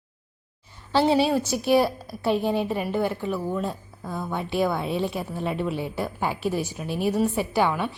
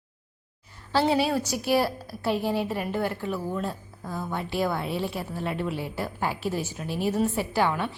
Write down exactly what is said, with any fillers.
അങ്ങനെ ഉച്ചയ്ക്ക് കഴിക്കാനായിട്ട് രണ്ട് പേർക്കുള്ള ഊണ് വാട്ടിയ വാഴയിലേക്കകത്ത് നല്ല അടിപൊളിയായിട്ട് പാക്ക് ചെയ്ത് വെച്ചിട്ടുണ്ട്. ഇനി ഇതൊന്ന് സെറ്റ് ആവണം.